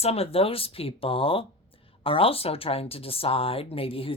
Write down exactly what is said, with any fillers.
some of those people are also trying to decide maybe who